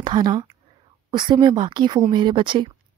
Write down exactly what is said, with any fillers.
था ना, उससे मैं वाकिफ़ हूँ मेरे बच्चे।